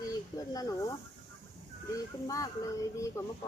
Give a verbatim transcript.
ดีขึ้นนะหนูดีขึ้นมากเลยดีกว่าเมื่อก่อน